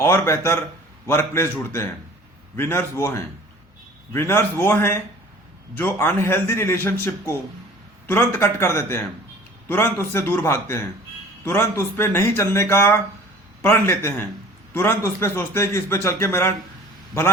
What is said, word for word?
और बेहतर work place ढूंढते हैं। विनर्स वो हैं विनर्स वो हैं जो अनहेल्दी रिलेशनशिप को तुरंत कट कर देते हैं, तुरंत उससे दूर भागते हैं, तुरंत उस पर नहीं चलने का प्रण लेते हैं, तुरंत उस पर सोचते हैं कि इस पर चल के मेरा